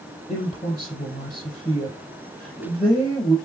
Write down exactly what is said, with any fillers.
Impossible, my Sophia. There would